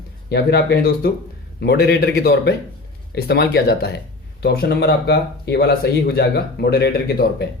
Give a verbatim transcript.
या फिर आप कहें दोस्तों मॉडरेटर के तौर पे इस्तेमाल किया जाता है। तो ऑप्शन नंबर आपका ए वाला सही हो जाएगा, मॉडरेटर के तौर पे।